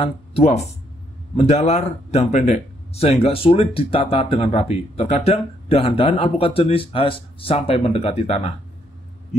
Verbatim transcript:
dwarf, mendalar dan pendek, sehingga sulit ditata dengan rapi. Terkadang dahan-dahan alpukat jenis khas sampai mendekati tanah.